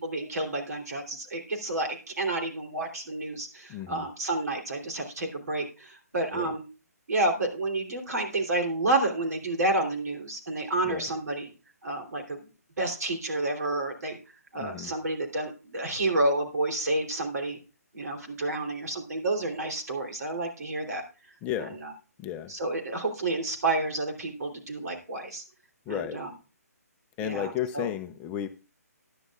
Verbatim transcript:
being killed by gunshots. It's, it gets a lot. I cannot even watch the news. Mm-hmm. Uh, some nights I just have to take a break. But yeah. um, yeah, but when you do kind things, I love it when they do that on the news and they honor yeah. somebody uh, like a best teacher ever. Or they uh, mm-hmm. somebody that done a hero, a boy saved somebody, you know, from drowning or something. Those are nice stories. I like to hear that. Yeah. And, uh, yeah. So it hopefully inspires other people to do likewise. Right. And, uh, and yeah, like you're so, saying, we